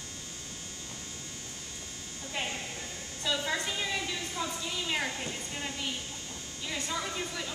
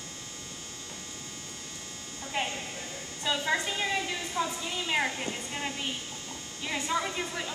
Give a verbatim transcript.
Okay, so the first thing you're going to do is called Skinny American. It's going to be, you're going to start with your foot